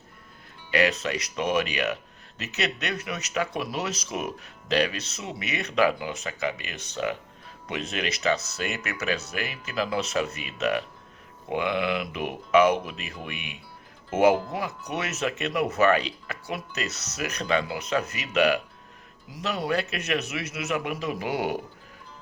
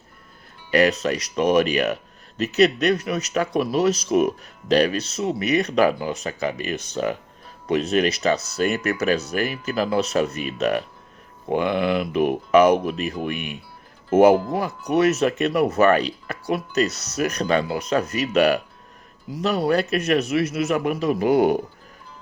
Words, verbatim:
Essa história de que Deus não está conosco deve sumir da nossa cabeça, pois Ele está sempre presente na nossa vida. Quando algo de ruim ou alguma coisa que não vai acontecer na nossa vida, não é que Jesus nos abandonou,